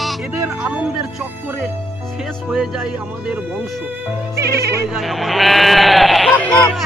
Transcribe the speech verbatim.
এদের আনন্দের চক্করে শেষ হয়ে যায় আমাদের বংশ, শেষ হয়ে যায় আমাদের